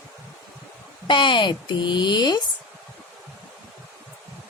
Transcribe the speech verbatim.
पैंतीस,